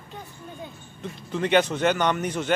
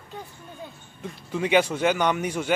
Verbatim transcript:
तूने क्या सोचा है? नाम नहीं सोचा?